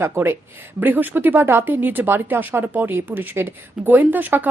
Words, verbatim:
করে। বৃহস্পতিবার রাতে নিজ বাড়িতে আসার পরে পুলিশের গোয়েন্দা শাখা